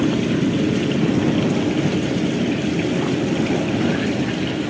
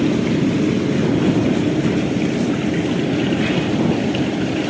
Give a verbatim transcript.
(no speech)